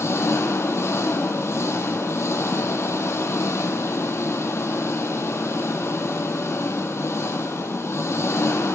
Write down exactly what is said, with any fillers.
(no speech)